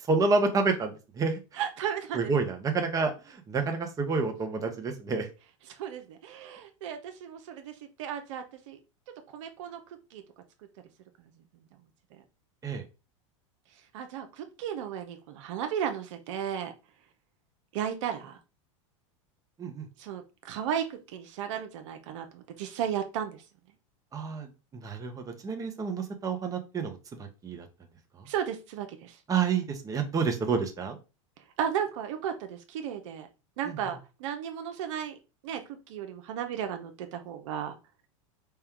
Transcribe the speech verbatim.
そのまま食べたんですね。食べたんです。すごいな、なかなかなかなかすごいお友達ですね。そうですね。で、私もそれで知って、あ、じゃあ私、ちょっと米粉のクッキーとか作ったりするから、自分でお家で。ええ。あ、じゃあクッキーの上にこの花びら乗せて焼いたら、うんうん。その可愛いクッキーに仕上がるんじゃないかなと思って実際やったんですよね。ああ、なるほど。ちなみにその乗せたお花っていうのも椿だったんですか？そうです、椿です。ああ、いいですね。や、どうでしたどうでした？あ、なんか良かったです。綺麗で。なうんうん。んか、何にも乗せないね、クッキーよりも花びらが乗ってた方が